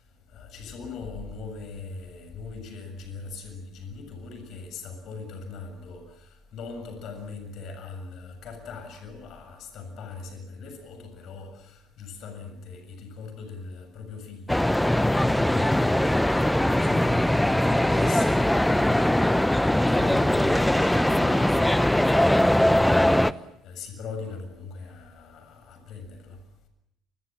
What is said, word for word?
Uh, ci sono nuove, nuove generazioni di genitori che sta un po' ritornando non totalmente al cartaceo, a stampare sempre le foto, però giustamente il ricordo del proprio figlio. Si prodigano comunque a, a prenderlo.